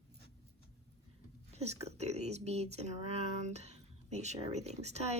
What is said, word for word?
Just go through these beads and around, make sure everything's tight.